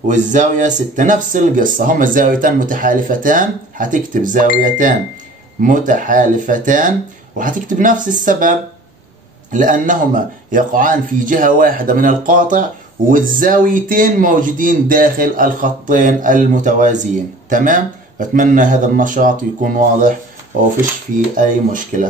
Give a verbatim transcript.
والزاوية ستة نفس القصة، هما زاويتان متحالفتان، هتكتب زاويتان متحالفتان وهتكتب نفس السبب لأنهما يقعان في جهة واحدة من القاطع والزاويتين موجودين داخل الخطين المتوازيين. تمام؟ بتمنى هذا النشاط يكون واضح ومفيش فيه أي مشكلة.